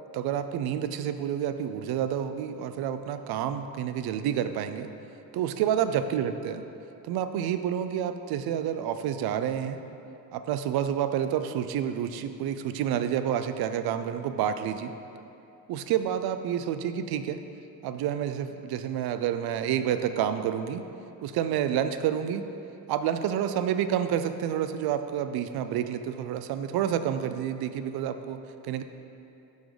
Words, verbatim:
तो अगर आपकी नींद अच्छे से पूरी होगी, आपकी ऊर्जा ज़्यादा होगी और फिर आप अपना काम कहीं ना कहीं जल्दी कर पाएंगे, तो उसके बाद आप झपकी ले सकते हैं। तो मैं आपको यही बोलूँगा कि आप जैसे अगर ऑफिस जा रहे हैं, अपना सुबह सुबह पहले तो आप सूची रुचि पूरी एक सूची बना लीजिए, आपको आज से क्या क्या काम करना है उनको बांट लीजिए। उसके बाद आप ये सोचिए कि ठीक है, अब जो है मैं जैसे जैसे मैं अगर मैं एक बजे तक काम करूँगी, उसका मैं लंच करूँगी। आप लंच का थोड़ा समय भी कम कर सकते हैं, थोड़ा सा जो आपका बीच में आप ब्रेक लेते हैं उसको थोड़ा समय थोड़ा सा कम कर दीजिए। देखिए बिकॉज आपको कहीं ना